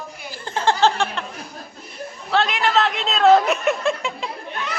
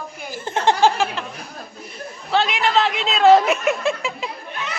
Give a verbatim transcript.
Bagay na bagay ni Ronnie.